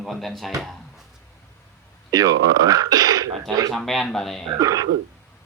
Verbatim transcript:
konten saya. Yo, uh. Cari sampean balik.